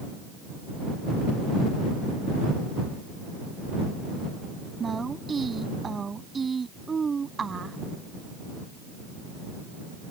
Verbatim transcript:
Mo, E, O, E, oo, ah.